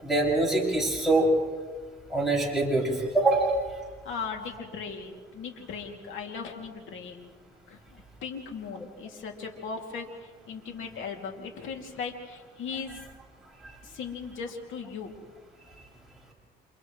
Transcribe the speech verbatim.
Their music is so honestly beautiful. Uh, Dick Drake, Nick Drake. I love Nick Drake. Pink Moon is such a perfect intimate album. It feels like he's singing just to you.